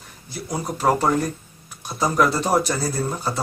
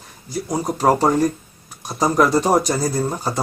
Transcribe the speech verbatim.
ये उनको प्रॉपरली ख़त्म कर देता हूँ और चंद ही दिन में ख़त्म